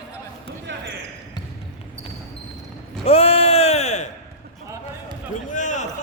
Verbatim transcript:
어이! 병우야!